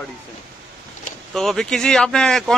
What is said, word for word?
तो विक्की जी आपने कौन